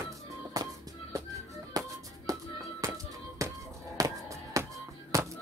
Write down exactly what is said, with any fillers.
(no speech)